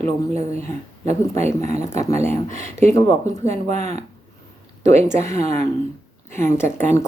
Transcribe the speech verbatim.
ล้มเลยค่ะแล้วเพิ่งไปมาแล้วกลับมาแล้วทีนี้ก็บอกเพื่อนๆว่าตัวเองจะห่างห่างจากการ